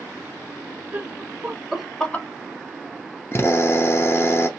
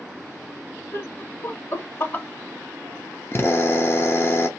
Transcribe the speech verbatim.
What the fuck?